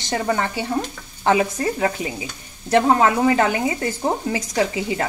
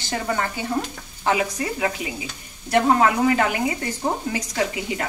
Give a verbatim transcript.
Mixture बना के हम अलग से रख लेंगे। जब हम आलू में डालेंगे तो इसको मिक्स करके ही डालेंगे।